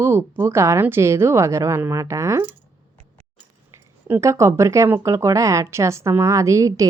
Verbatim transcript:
ఉప్పు కారం చేదు వగరు అనమాట. ఇంకా కొబ్బరికాయ ముక్కలు కూడా యాడ్ చేస్తామా, అది